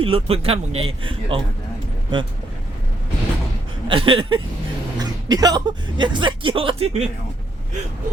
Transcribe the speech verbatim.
รถเพิ่งขั้นมึงไงอ๋อเดี๋ยวยังใส่เกียวกันถึง